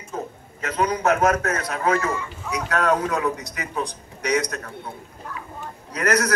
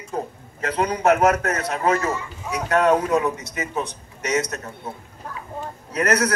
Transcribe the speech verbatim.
que son un baluarte de desarrollo en cada uno de los distritos de este cantón. Y en ese